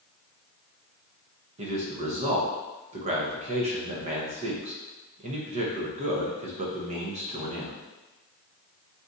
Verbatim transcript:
It is the result, the gratification that man seeks. Any particular good is but the means to an end.